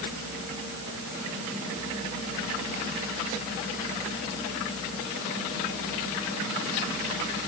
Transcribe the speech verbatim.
(no speech)